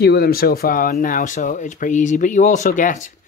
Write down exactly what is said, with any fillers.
few of them so far now, so it's pretty easy. But you also get